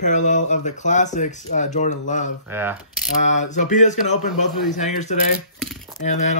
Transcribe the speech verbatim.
parallel of the classics, uh, Jordan Love. Yeah. Uh, so Peter's going to open both of these hangers today. And then